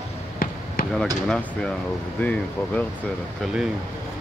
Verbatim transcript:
גן הגימנסיה, העובדים, חוב הרצל, התקלים.